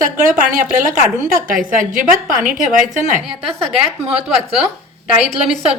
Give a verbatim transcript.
सगळं पाणी आपल्याला काढून टाकायचं, अजिबात पाणी ठेवायचं नाही. आता सगळ्यात महत्त्वाचं डाळीतलं मी सग